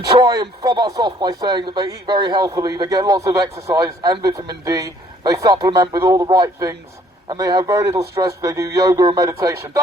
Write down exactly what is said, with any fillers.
try and fob us off by saying that they eat very healthily, they get lots of exercise and vitamin D, they supplement with all the right things, and they have very little stress, they do yoga and meditation.